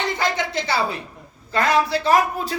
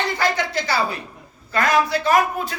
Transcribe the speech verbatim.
लिखाई करके का हुई? कहे हमसे कौन पूछ